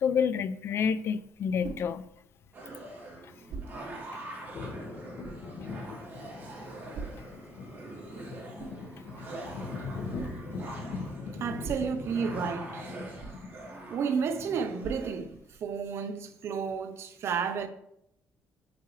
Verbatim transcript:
so will regret it later. Absolutely right. We invest in everything: phones, clothes, travel.